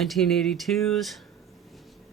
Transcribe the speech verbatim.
nineteen eighty-twos.